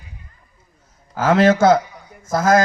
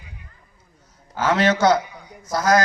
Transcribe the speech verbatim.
ఆమె యొక్క సహాయ